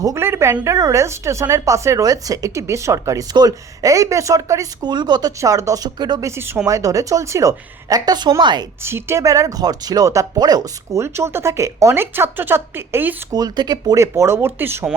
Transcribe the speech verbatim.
হুগলির ব্যান্ডেল রেল স্টেশনের পাশে রয়েছে একটি বেসরকারি স্কুল। এই বেসরকারি স্কুল গত চার দশকেরও বেশি সময় ধরে চলছিল। একটা সময় ছিটে বেড়ার ঘর ছিল, তারপরেও স্কুল চলতে থাকে। অনেক ছাত্রছাত্রী এই স্কুল থেকে পড়ে পরবর্তী সময়